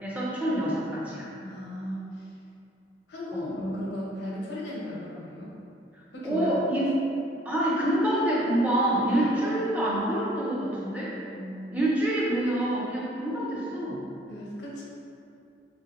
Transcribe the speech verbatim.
해서 총 여섯 가지야. 아. 한국은 어. 그럼 그런 거 발효 처리되는 거 얼마나 걸려? 그렇게 오래 어 이 걸리지? 아이 금방 돼 금방. 일 주일도 안 걸렸던 것 같은데? 일 어. 주일이 뭐야. 그냥 금방 됐어. 그래서 끝이?